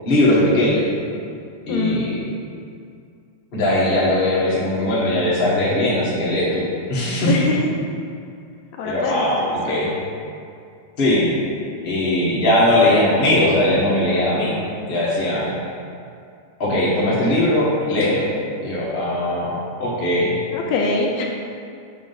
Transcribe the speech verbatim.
libros pequeños. Mm. Y de ahí ya luego ya me dicen como que, bueno, ya, ya sabes leer bien, así que lee tú. Ahora Yo, puedes. ah, ok. Sí. Y ya no leían conmigo, o sea, ya no me leía a mí. Ya decían, ok, toma este libro, léelo. Y yo, ah, ok. Ok.